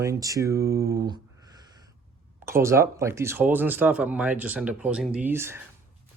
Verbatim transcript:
going to close up like these holes and stuff. I might just end up closing these